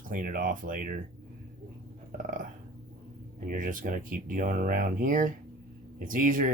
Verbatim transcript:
clean it off later. Uh, and you're just going to keep going around here. It's easier